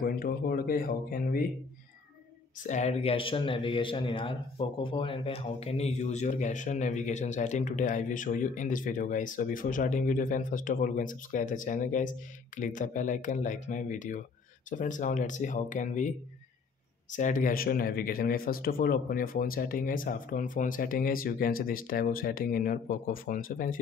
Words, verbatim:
Going to about how can we add gesture navigation in our Poco phone and how can you use your gesture navigation setting. Today I will show you in this video, guys. So before starting video, friends, first of all go and subscribe the channel, guys. Click the bell icon, like my video. So friends, now let's see how can we set gesture navigation, guys. First of all, open your phone setting, guys. After on phone setting, guys, you can see this type of setting in your Poco phone. So friends,